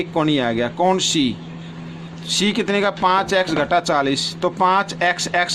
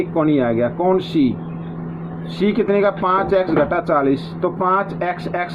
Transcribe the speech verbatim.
एक कौन ही आ गया, कौन सी, सी कितने का, पाँच एक्स घटा चालीस, तो पाँच एक्स एक्स